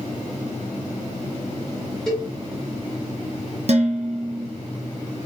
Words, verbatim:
(no speech)